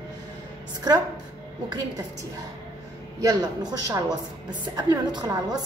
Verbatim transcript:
سكراب وكريم تفتيح. يلا نخش على الوصفه، بس قبل ما ندخل على الوصفه